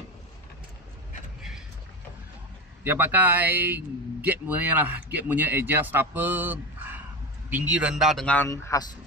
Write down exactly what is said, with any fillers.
Dia pakai gate punya lah, gate punya adjust apa tinggi rendah dengan khas